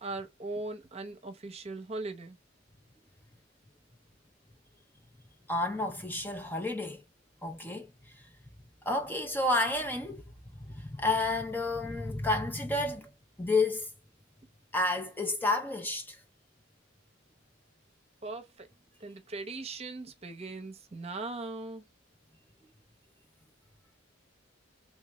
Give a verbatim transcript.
our own unofficial holiday. Unofficial holiday. Okay. Okay, so I am in and um, consider this as established. Perfect. Then the traditions begins now.